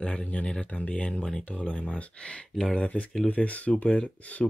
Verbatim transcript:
la riñonera también, bueno, y todo lo demás. Y la verdad es que luce súper, súper